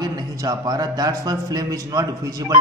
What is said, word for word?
नहीं जा पा रहा, that's why flame is not visible